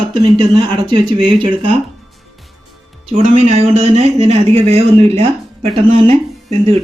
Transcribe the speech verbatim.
പത്ത് മിനിറ്റ് ഒന്ന് അടച്ചു വെച്ച് വേവിച്ചെടുക്കാം. ചൂടമീൻ ആയതുകൊണ്ട് തന്നെ ഇതിന് അധികം വേവൊന്നുമില്ല, പെട്ടെന്ന് തന്നെ വെന്ത് കിട്ടും.